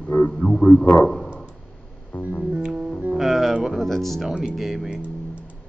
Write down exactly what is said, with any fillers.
and you may pass. Uh, what was that stone he gave me?